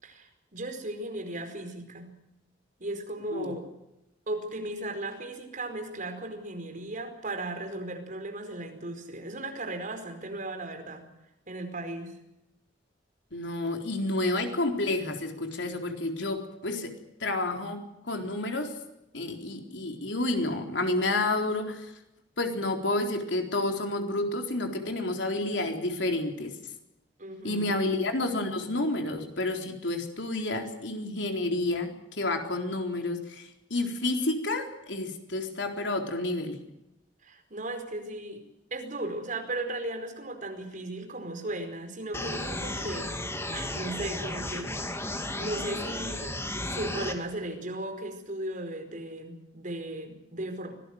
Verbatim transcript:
Yo estoy en ingeniería física y es Mm, como optimizar la física mezclada con ingeniería para resolver problemas en la industria. Es una carrera bastante nueva, la verdad, en el país. no, y nueva y compleja se escucha eso, porque yo pues eh, trabajo con números eh, y, y, y, uy, no, a mí me ha dado duro, pues no puedo decir que todos somos brutos, sino que tenemos habilidades diferentes. Y mi Ujú. habilidad no son los números, pero si tú estudias ingeniería que va con números y física, esto está pero a otro nivel. No, es que sí, es duro, o sea, pero en realidad no es como tan difícil como suena, sino que uno tiene que, ay, no sé, como que, no sé si, si el problema seré yo que estudio de, de, de, de for-